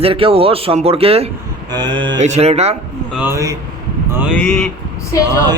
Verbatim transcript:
এদের কেউ হোস সম্পর্কে এই ছেলেটার